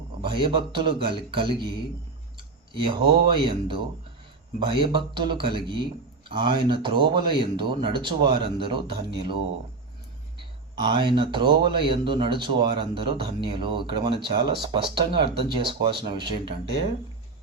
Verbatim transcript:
భయభక్తులు కలిగి యెహోవా యందు భయభక్తులు కలిగి ఆయన త్రోవల యందు నడుచువారందరూ ధన్యులు. ఆయన త్రోవల యందు నడుచువారందరూ ధన్యులు. ఇక్కడ మనం చాలా స్పష్టంగా అర్థం చేసుకోవాల్సిన విషయం ఏంటంటే,